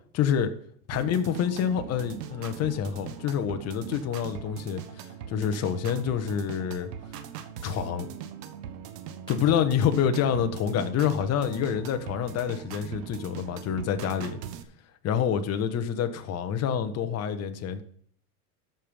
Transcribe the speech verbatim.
就是排名不分先后，呃呃分先后，就是我觉得最重要的东西，就是首先就是床，就不知道你有没有这样的同感，就是好像一个人在床上待的时间是最久的嘛，就是在家里，然后我觉得就是在床上多花一点钱，